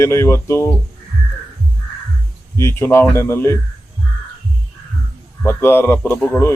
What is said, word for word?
ಏನು ಇವತ್ತು ಈ ಚುನಾವಣೆಯಲ್ಲಿ ಮತದಾರರ ಪ್ರಭುಗಳು